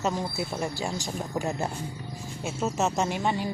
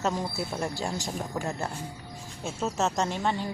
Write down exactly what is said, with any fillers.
Kamuti pala dyan, saan ba ako dadaan? Ito, tataniman.